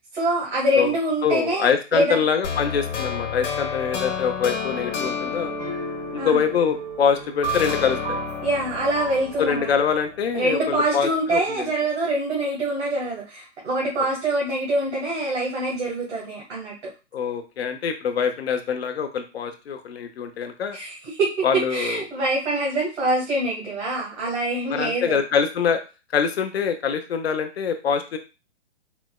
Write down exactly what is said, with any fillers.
So, అది so, రెండు so ఉంటేనే ఏదన్ అయస్కాంతంలాగా పనిచేస్తుందన్నమాట. అయస్కాంతం ఏదైతే ఒకవైపు నెగెటివ్ ఉంటుందో, ఇంకో ఆ! వైపు పాజిటివ్ పెడితే రెండు కలుస్తాయి. యాహ్! అలా సో, రెండు వెళ్తుందనమాట. కలవాలంటే రెండు ఒకళ్ళు పాజిటివ్ పాజిటివ్, ఉంటే ఒకళ్ళు నెగెటివ్. జరగదు. రెండు నెగెటివ్ ఉన్నా జరగదు. ఒకటి ఓకే. పాజిటివ్, ఒకటి నెగెటివ్ ఉంటేనే లైఫ్ అనేది జరుగుతది అన్నట్టు. ఓకే. అంటే ఇప్పుడు వైఫ్ అండ్ హస్బాండ్ లాగా ఒకళ్ళు పాజిటివ్, ఒకళ్ళు నెగెటివ్ ఉంటే గనక వాళ్ళు వైఫ్ అండ్ హస్బాండ్ పాజిటివ్, నెగెటివా? అలా ఏం మరంతే లేదు. కదా! కలిసున్న కలిసుంటే కలిసి ఉండాలంటే పాజిటివ్